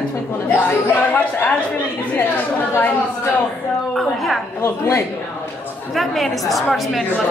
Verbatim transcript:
Twinkle in his eye. When I watched the Addams Family, you can see that twinkle in his eye, and he's still oh, yeah. a little glint. That man is the smartest man who